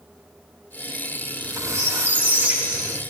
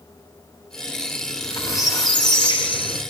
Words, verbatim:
(no speech)